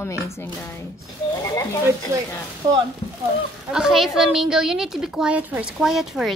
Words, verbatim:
Amazing, guys. Wait, wait. Hold on, hold on. Okay, Flamingo, you need to be quiet first. Quiet first.